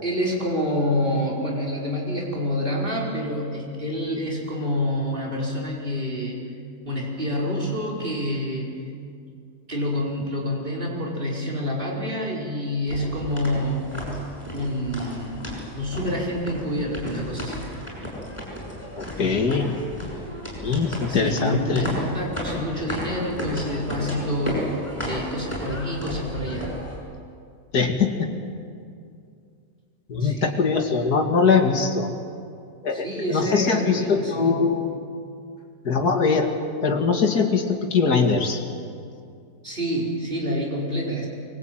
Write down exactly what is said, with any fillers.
Él es como, bueno, en la temática es como drama, pero es- él es como una persona que, un espía ruso que, que lo, con- lo condenan por traición a la patria y es como un, un super agente encubierto, una cosa así. Ok. Mm, es Sí, interesante. le importan cosas mucho dinero, entonces va haciendo eh, cosas por aquí, cosas por allá. Sí. Mm, está Sí, curioso, no, no lo he visto. Eh, eh, sí, no sé ese si has es visto buenísimo. tú, la voy a ver, pero no sé si has visto Peaky Blinders. Sí, sí, la vi completa esta.